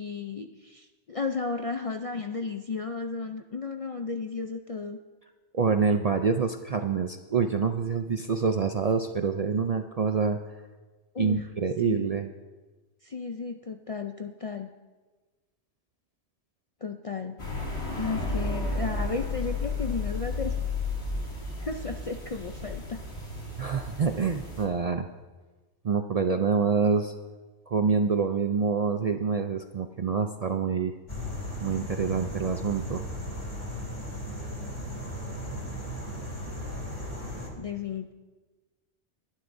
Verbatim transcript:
y los aborrajados sabían delicioso. No, no, delicioso todo. O en el Valle esas carnes. Uy, yo no sé si has visto esos asados, pero se ven una cosa Uf, sí, increíble. sí, sí, total, total, total. No, es que, ah, resto, yo creo que sí nos va a hacer, nos va a hacer como falta. Ah, uno por allá nada más comiendo lo mismo seis meses, como que no va a estar muy, muy interesante el asunto. Definitivamente.